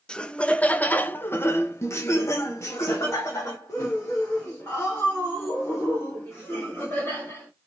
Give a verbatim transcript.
Oh.